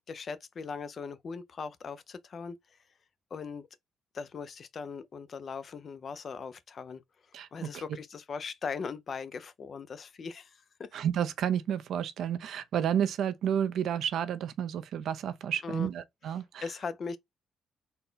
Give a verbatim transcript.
geschätzt, wie lange so 'n Huhn braucht aufzutauen und das musste ich dann unter laufendem Wasser auftauen, weil das Okay. wirklich das war Stein und Bein gefroren, das Vieh. Das kann ich mir vorstellen. Aber dann ist halt nur wieder schade, dass man so viel Wasser Mhm. verschwendet, ne? Es hat mich